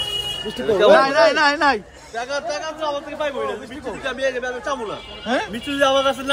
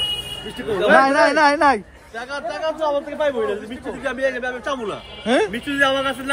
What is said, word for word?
নাই নাই নাই নাই টাকা টাকা তো আমাকে পাইবো না মিষ্টি দিকে আমি আমি চামু না মিষ্টি যদি আমার কাছে